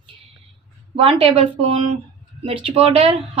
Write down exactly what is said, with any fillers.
one table spoon मिर्ची powder,